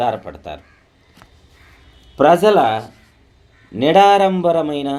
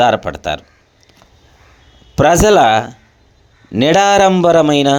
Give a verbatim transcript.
ఆధారపడతారు. ప్రజల నిడారంబరమైన